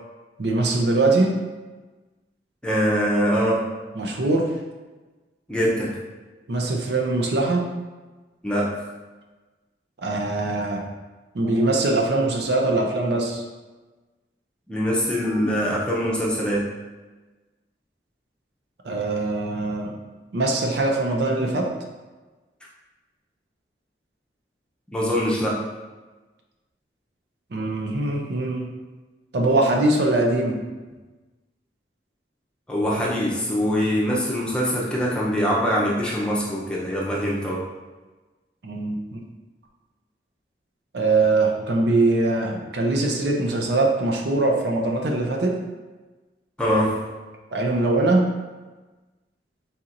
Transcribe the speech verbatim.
بيمثل دلوقتي؟ اه آه، مشهور؟ جدا. مثل في فيلم المصلحة؟ لا. آه بيمثل أفلام ومسلسلات ولا أفلام بس؟ بيمثل آه، افلام ومسلسلات. آه مثل حاجة في رمضان اللي فات؟ ما اظنش، لا. مم. طب هو حديث ولا قديم؟ هو حديث ويمثل مسلسل كده كان بيعبر عن الجيش المصري وكده، يلا انت اهو. مم. آه كان بي كان ليه سلسلة مسلسلات مشهورة في رمضانات اللي فاتت. اه. عين ملونة.